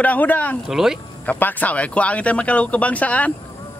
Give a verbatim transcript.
Hudang-hudang. Tuluy. Kapaksa we ku aing teh make lagu kebangsaan.